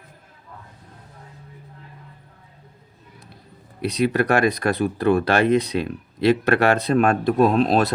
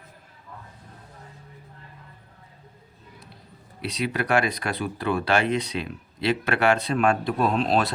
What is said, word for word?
इसी प्रकार इसका सूत्र होता है ये सेम। एक प्रकार से माध्य को हम औसत